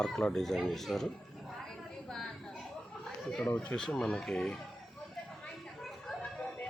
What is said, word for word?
పార్క్లా design చేశారు. ఇక్కడ వచ్చేసి మనకి